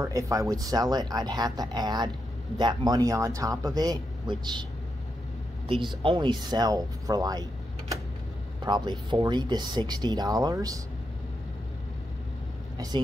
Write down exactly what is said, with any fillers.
If I would sell it, I'd have to add that money on top of it, which these only sell for like probably forty to sixty dollars. I see